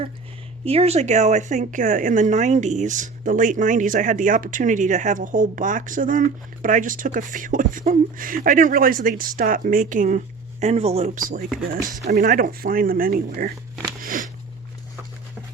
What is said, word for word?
Years ago, I think uh, in the nineties, the late nineties, I had the opportunity to have a whole box of them, but I just took a few of them. I didn't realize that they'd stop making envelopes like this. I mean, I don't find them anywhere.